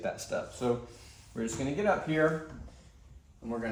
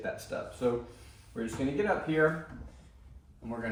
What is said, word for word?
that step. So we're just gonna get up here and we're gonna